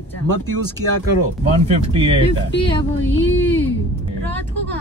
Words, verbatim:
मत यूज किया करो। वन फिफ्टी एट है। फिफ्टी है भाई। रात को